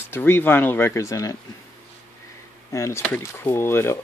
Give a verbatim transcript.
three vinyl records in it, and it's pretty cool. It